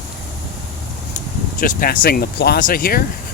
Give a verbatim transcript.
Just passing the plaza here.